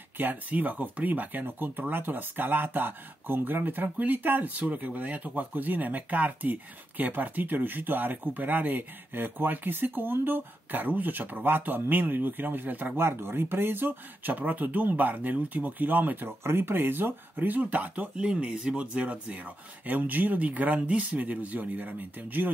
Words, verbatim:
che ha, Sivakov prima, che hanno controllato la scalata con grande tranquillità, il solo che ha guadagnato qualcosina è McCarthy, che è partito e è riuscito a recuperare eh, qualche secondo. Caruso ci ha provato a meno di due chilometri dal traguardo, ripreso, ci ha provato Dunbar nell'ultimo chilometro, ripreso, risultato l'ennesimo zero a zero. È un giro di grandissime delusioni, veramente, è un giro